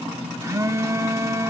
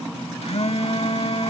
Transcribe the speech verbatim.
(no speech)